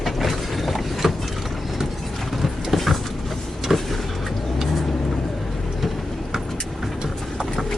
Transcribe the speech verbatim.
(no speech)